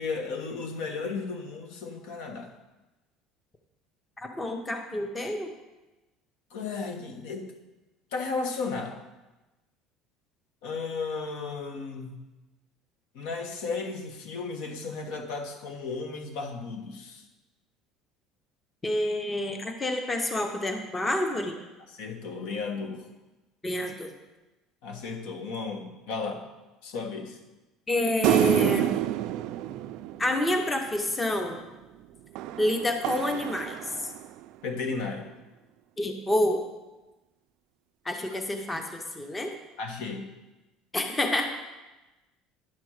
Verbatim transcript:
É, os melhores do mundo são no Canadá. Tá bom, carpinteiro? Ai, é- tá relacionado. Ahn, nas séries e filmes, eles são retratados como homens barbudos. É, aquele pessoal que derruba árvore? Acertou, lenhador. Lenhador. Acertou, um a um. Vai lá, sua vez. É, a minha profissão lida com animais. Veterinário. E ou achou que ia ser fácil assim, né? Achei.